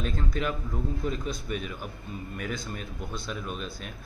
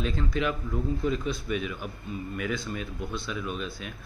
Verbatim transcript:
लेकिन फिर आप लोगों को रिक्वेस्ट भेज रहे हो। अब मेरे समेत बहुत सारे लोग ऐसे हैं